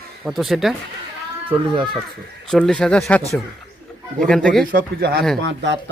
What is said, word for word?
কত সেটা? চল্লিশ হাজার সাতশো। চল্লিশ হাজার সাতশো। এখান থেকে সব কিছু হাত পা দাঁত